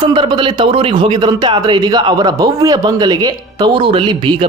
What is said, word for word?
ಸಂದರ್ಭದಲ್ಲಿ ತವರೂರಿಗೆ ಹೋಗಿದ್ರಂತೆ. ಆದರೆ ಇದೀಗ ಅವರ ಭವ್ಯ ಬಂಗಲೆಗೆ ತವರೂರಲ್ಲಿ ಬೀಗ